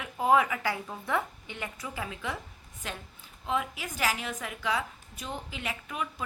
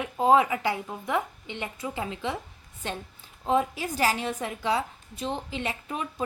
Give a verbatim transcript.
और a type of the electrochemical cell. और इस डैनियल सर का जो इलेक्ट्रोड